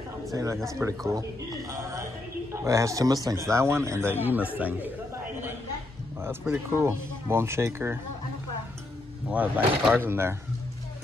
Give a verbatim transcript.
I think that that's pretty cool. Well, it has two Mustangs, that one and the E Mustang. Well, that's pretty cool. Bone shaker. A lot of nice cars in there.